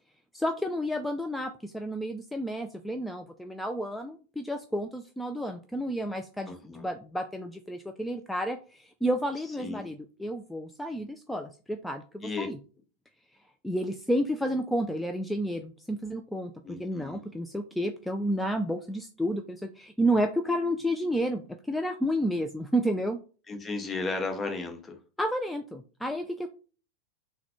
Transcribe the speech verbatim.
Só que eu não ia abandonar, porque isso era no meio do semestre, eu falei: "Não, vou terminar o ano, pedir as contas no final do ano", porque eu não ia mais ficar de de ba Uhum. batendo de frente com aquele cara. E eu falei para o meu Sim. ex-marido: "Eu vou sair da escola, se prepare porque eu vou E ele? sair". E ele sempre fazendo conta, ele era engenheiro, sempre fazendo conta, porque não, Uhum. porque não sei o quê, porque eu na bolsa de estudo, porque não sei o quê. E não é porque o cara não tinha dinheiro, é porque ele era ruim mesmo, entendeu? Entendi, ele era avarento. Avarento. Aí o que que eu